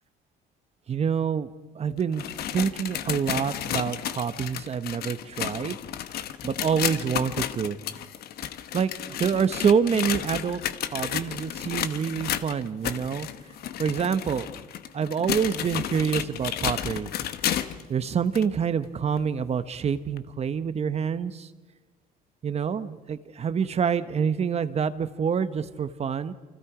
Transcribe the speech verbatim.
You know, I've been thinking a lot about hobbies I've never tried, but always wanted to. Like, there are so many adult hobbies that seem really fun, you know? For example, I've always been curious about pottery. There's something kind of calming about shaping clay with your hands, you know? Like, have you tried anything like that before, just for fun?